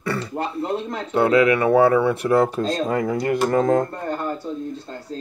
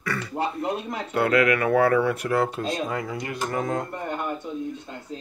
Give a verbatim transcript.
Go look at my Throw that in the water, rinse it off, because hey, I ain't going to use it no more. How I told you, you just start saying